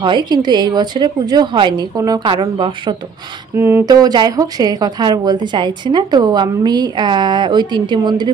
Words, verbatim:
হয়, কিন্তু এই বছরে পুজো হয়নি কোনো কারণবশত। তো যাই হোক, সে কথা আর বলতে চাইছি না। তো আমি ওই তিনটে মন্দিরে